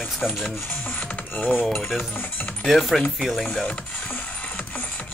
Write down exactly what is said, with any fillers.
Next comes in. Oh, there's a different feeling though.